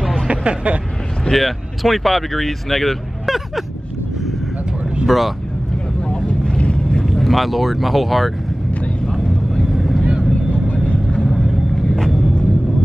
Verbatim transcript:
Yeah, twenty-five degrees negative. Bruh. My Lord, my whole heart.